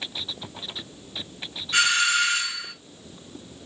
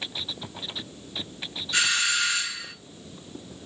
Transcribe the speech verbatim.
(no speech)